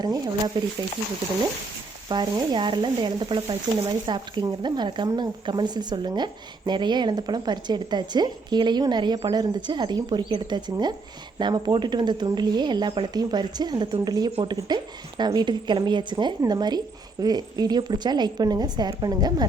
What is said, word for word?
பாருங்கள் எவ்வளோ பெரிய சைஸில் இருக்குதுன்னு. பாருங்கள், யாரெல்லாம் இந்த இலந்தப்பழம் பறித்து இந்த மாதிரி சாப்பிட்ருக்கீங்கிறத மறக்காமல் கமெண்ட்ஸில் சொல்லுங்கள். நிறைய இலந்தப்பழம் பறித்து எடுத்தாச்சு. கீழேயும் நிறைய பழம் இருந்துச்சு, அதையும் பொறுக்கி எடுத்தாச்சுங்க. நாம் போட்டுட்டு வந்த துண்டுலேயே எல்லா பழத்தையும் பறித்து அந்த துண்டுலேயே போட்டுக்கிட்டு நான் வீட்டுக்கு கிளம்பியாச்சுங்க. இந்த மாதிரி வீடியோ பிடிச்சா லைக் பண்ணுங்கள், ஷேர் பண்ணுங்கள்.